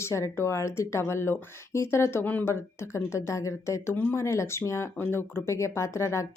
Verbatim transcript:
Shirt, ಹಳದಿ towel ಈ ಥರ ತೊಗೊಂಡು ಬರ್ತಕ್ಕಂಥದ್ದಾಗಿರುತ್ತೆ. ತುಂಬಾ ಲಕ್ಷ್ಮಿಯ ಒಂದು ಕೃಪೆಗೆ ಪಾತ್ರರಾಗ್ತಾರೆ.